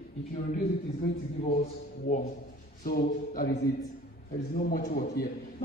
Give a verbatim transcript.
If you reduce it, it's going to give us one. So that is it. There is no much work here.